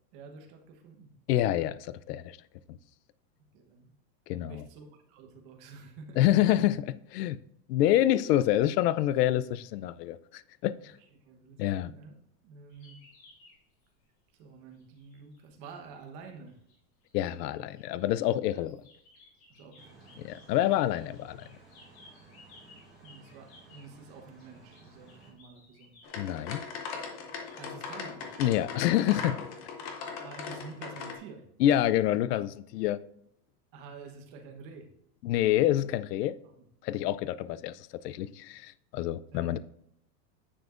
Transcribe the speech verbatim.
Erde stattgefunden? Ja, ja, es hat auf der Erde stattgefunden. Okay, dann nicht Genau. so weit orthodox. Nee, nicht so sehr. Es ist schon noch ein realistisches Szenario. Okay, realistisch, Ja. ja. Ähm, so, Moment, Lukas. War er alleine? Ja, er war alleine. Aber das ist auch irrelevant. Ist auch irrelevant. Ja. Aber er war alleine, er war alleine. Und es war, und es ist auch ein Mensch, also eine normale Person. Nein. Also es war ein Mensch. Ja. Ah, ist Lukas ein Tier? Ja, genau. Lukas ist ein Tier. Ah, es ist vielleicht ein Reh. Nee, es ist kein Reh. Hätte ich auch gedacht, aber als erstes tatsächlich. Also, wenn man.